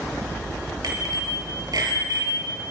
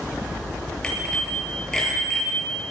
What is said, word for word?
(no speech)